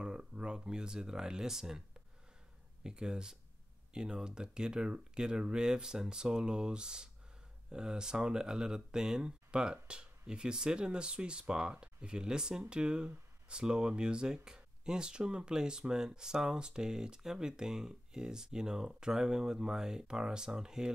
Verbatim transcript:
or rock music that I listen, because you know the guitar guitar riffs and solos uh, sound a little thin. But if you sit in the sweet spot, if you listen to slower music, instrument placement, sound stage, everything is, you know, driving with my Parasound Halo